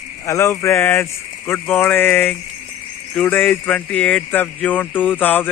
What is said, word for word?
Hello friends, good morning. Today is twenty-eighth of June two thousand